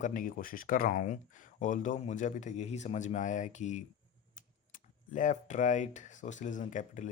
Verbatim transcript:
करने की कोशिश कर रहा हूँ। ऑल्दो मुझे अभी तक यही समझ में आया है कि लेफ़्ट राइट सोशलिज्म कैपिटलिज्म